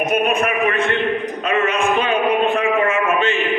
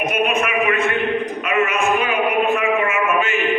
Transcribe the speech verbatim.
অপপ্ৰচাৰ কৰিছিল আৰু ৰাষ্ট্ৰই অপপ্ৰচাৰ কৰাৰ বাবেই